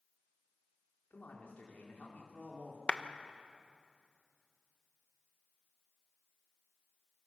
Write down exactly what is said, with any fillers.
Come on, Mister Dane, help me throw a hole.